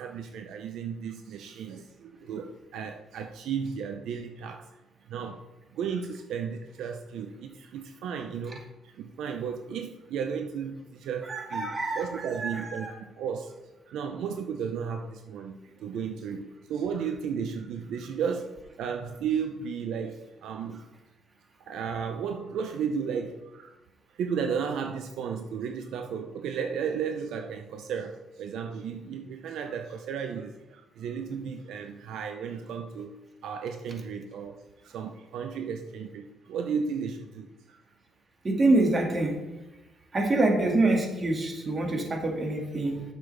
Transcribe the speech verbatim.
establishment are using these machines to uh, achieve their daily tasks. Now, going into spend digital skill, it's it's fine, you know, it's fine. But if you are going to digital skill, let's look at the, uh, the cost. Now, most people does not have this money to go into it. So, what do you think they should do? They should just um, still be like um uh what what should they do? Like people that do not have these funds to register for, okay, let, let, let's look at uh, Coursera for example. You, you, you find out that Coursera is is a little bit um, high when it comes to our exchange rate or some country exchange rate. What do you think they should do? The thing is that um, I feel like there's no excuse to want to start up anything